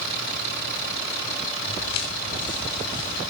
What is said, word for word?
(no speech)